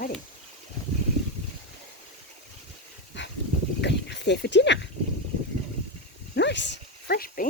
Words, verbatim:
Got enough there for dinner. Nice, fresh beans.